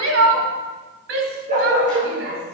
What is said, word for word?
Leo, Mister Venus.